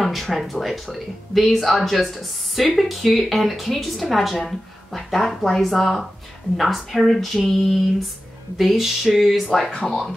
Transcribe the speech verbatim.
on trend lately. These are just super cute, and can you just imagine like that blazer, a nice pair of jeans, these shoes, like come on.